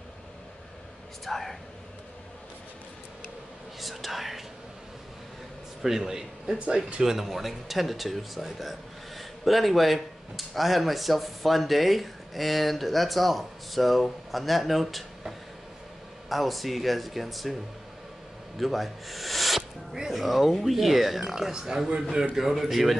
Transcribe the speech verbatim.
He's tired. He's so tired. It's pretty late. It's like two in the morning, ten to two, something like that. But anyway, I had myself a fun day, and that's all. So on that note, I will see you guys again soon. Goodbye. Really? Oh yeah. yeah. I would uh, go to.